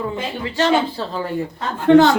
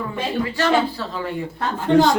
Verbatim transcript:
Ben bir canım sıkılıyor. Tamam.